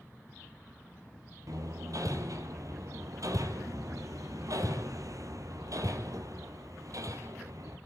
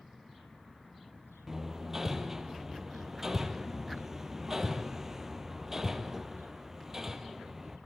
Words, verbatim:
(no speech)